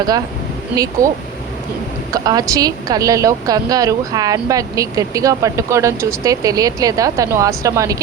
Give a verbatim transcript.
నీకు కాచి కళ్ళలో కంగారు హ్యాండ్ బ్యాగ్ని గట్టిగా పట్టుకోవడం చూస్తే తెలియట్లేదా తను ఆశ్రమానికి